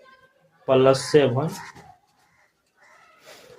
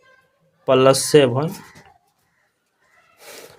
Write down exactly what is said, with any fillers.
plus seven